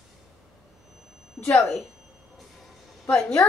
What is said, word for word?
Joey. But in your